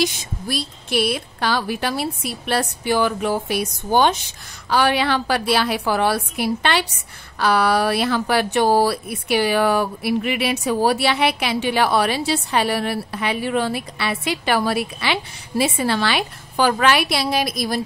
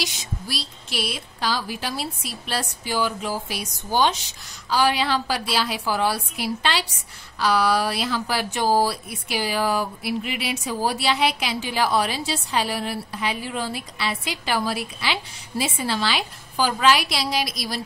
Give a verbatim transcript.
Fish we care का vitamin C plus pure glow face wash, और यहाँ पर दिया है फॉर ऑल स्किन टाइप्स। यहाँ पर जो इसके इंग्रेडिएंट्स है वो दिया है कैंटुला oranges, hyaluronic acid, turmeric and निसिनामाइड for bright young and even